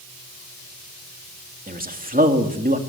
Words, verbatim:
There is a flow of new